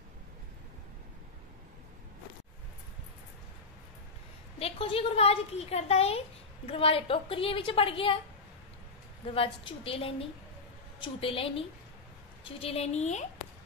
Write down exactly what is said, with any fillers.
देखो जी गुरबाज की करता है, गुरबाज टोकरिए विच बढ़ गया। गुरबाज झूटे लेनी झूटे लेनी झूटे लेनी है।